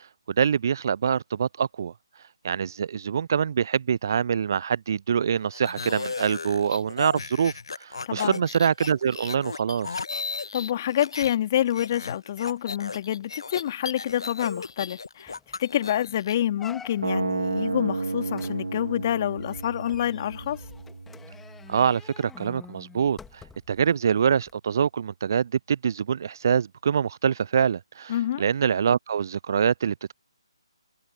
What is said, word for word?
وده اللي بيخلق بقى ارتباط أقوى. يعني الز الزبون كمان بيحب يتعامل مع حد يدّي له إيه، نصيحة كده من قلبه أو إنه يعرف ظروفه، مش طبعًا. خدمة سريعة كده زي الأونلاين وخلاص. طب وحاجات يعني زي الوِرش أو تذوُّق المنتجات بتدّي المحل كده طابع مختلف، تفتكر بقى الزباين ممكن يعني ييجوا مخصوص عشان الجو ده لو الأسعار أونلاين أرخص؟ آه، على فكرة كلامِك مضبوط، التجارب زي الورش أو تذوق المنتجات دي بتدّي الزبون إحساس بقيمة مختلفة فعلًا، اهم. لإن العلاقة والذكريات اللي بتت